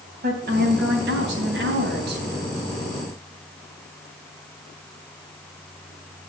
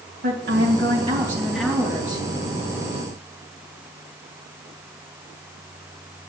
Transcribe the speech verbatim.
But I am going out in an hour or two.